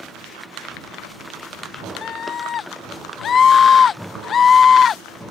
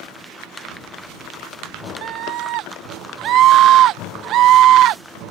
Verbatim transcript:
(no speech)